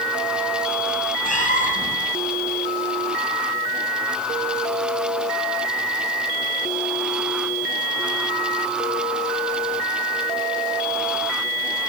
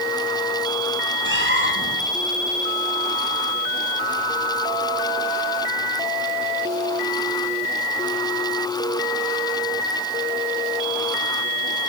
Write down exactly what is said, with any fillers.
(no speech)